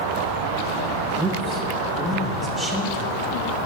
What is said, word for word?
Oops.